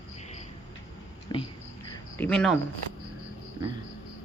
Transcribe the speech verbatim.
Nih, diminum. Nah.